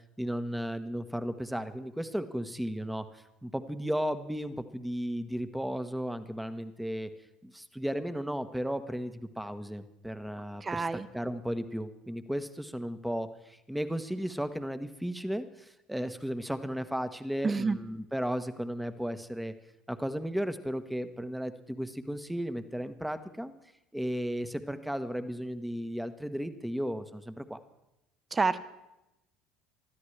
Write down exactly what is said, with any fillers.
di non di non farlo pesare. Quindi questo è il consiglio, no, un po' più di hobby, un po' più di di riposo, anche banalmente studiare meno no, però prenditi più pause per per Okay. staccare un po' di più. Quindi questo sono un po' i miei consigli. So che non è difficile, ehm, scusami, so che non è facile, mhmm, però secondo me può essere la cosa migliore. Spero che prenderai tutti questi consigli, li metterai in pratica e se per caso avrai bisogno di altre dritte io sono sempre qua. Cer